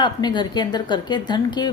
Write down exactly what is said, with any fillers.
अपने घर के अंदर करके धन की